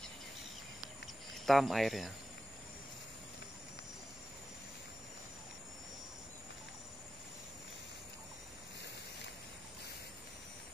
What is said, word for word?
Hitam airnya.